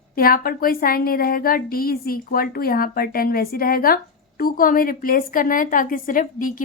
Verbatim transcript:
तो यहाँ पर कोई साइन नहीं रहेगा, d इज इक्वल टू यहाँ पर टेन वैसे रहेगा। टू को हमें रिप्लेस करना है ताकि सिर्फ d की